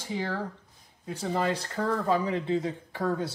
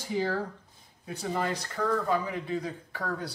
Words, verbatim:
here. It's a nice curve. I'm going to do the curve as